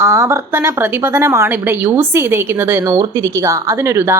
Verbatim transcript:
ആവർത്തന പ്രതിപദനമാണ് ഇവിടെ യൂസ് ചെയ്തേക്കുന്നത് എന്ന് ഓർത്തിരിക്കുക. അതിനൊരു ഉദാഹരണം